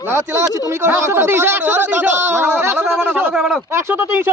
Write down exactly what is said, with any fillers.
লাগাচ্ছি লাগাচ্ছি তুমি করো একশো তো তিনশো একশো তো তিনশো ভালো করে ভালো করে ভালো করে একশো তো তিনশো